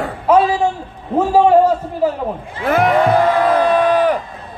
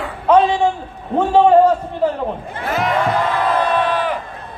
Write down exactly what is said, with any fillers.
알리는 운동을 해왔습니다, 여러분.